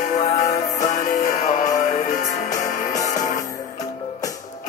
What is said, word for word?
I find it hard to